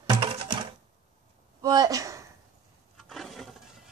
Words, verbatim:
But